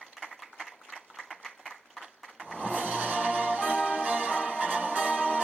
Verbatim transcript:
(no speech)